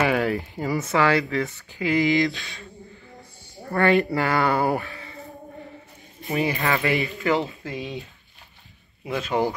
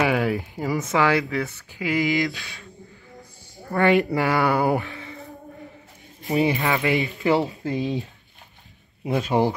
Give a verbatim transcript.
Okay, inside this cage right now we have a filthy little